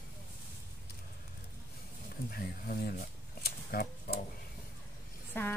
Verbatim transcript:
เป็นไห้เท่านี้แหละครับเอา